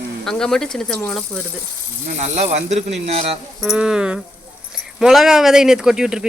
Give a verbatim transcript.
அங்கே மட்டும் சின்ன சின்ன முளப்பு வருது. இன்னும் நல்லா வந்திருக்கு. நின்னாரா ம் மிளகா விதை நேற்று கொட்டி விட்டுருப்பீங்க.